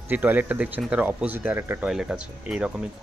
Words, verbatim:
যে টয়লেটটা দেখছেন তার অপোজিটে আর একটা টয়লেট আছে, এইরকমই